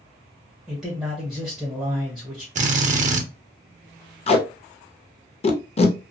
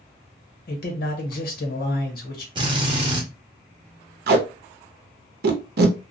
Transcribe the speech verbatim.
It did not exist in lines which